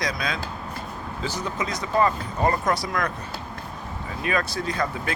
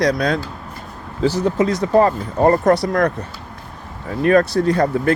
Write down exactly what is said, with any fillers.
Yeah, man. This is the police department all across America. And New York City have the big